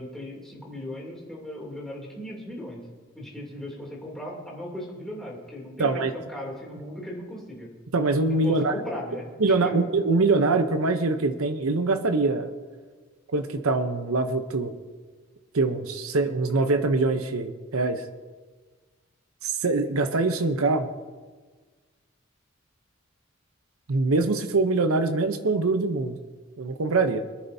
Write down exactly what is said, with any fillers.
eu tenho cinco milhões e você tem o bilionário de quinhentos milhões. O de quinhentos milhões que você comprar a mesma coisa que o bilionário, porque não tem então, nada mas... tão caro assim no mundo que ele não consiga. Então, mas um milionário, comprar, né? milionário, um, um milionário, por mais dinheiro que ele tem, ele não gastaria quanto que tá um Lavuto, que uns, uns noventa milhões de reais. Se, gastar isso num carro, mesmo se for o milionário menos pão duro do mundo, eu não compraria.